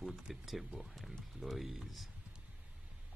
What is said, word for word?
put the table employees